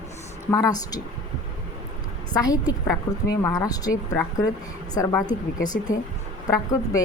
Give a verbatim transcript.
महाराष्ट्री साहित्यिक प्राकृत में महाराष्ट्री प्राकृत सर्वाधिक विकसित है। प्राकृत